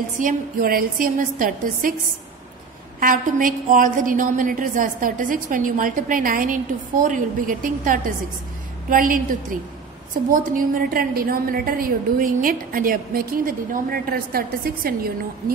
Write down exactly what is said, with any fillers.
L C M, your L C M is thirty-six. Have to make all the denominators as thirty-six. When you multiply nine into four, you will be getting thirty-six. twelve into three. So both numerator and denominator, you are doing it and you are making the denominator as thirty-six and you know